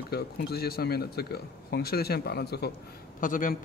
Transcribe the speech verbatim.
这个控制器上面的这个黄色的线拔了之后，它这边